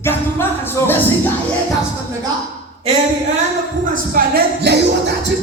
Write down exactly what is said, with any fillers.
ለስጋዬ ካስፈለጋ ኤሪያን ኩማስ ባለ ለህይወታችን